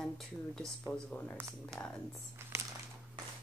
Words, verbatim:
and two disposable nursing pads.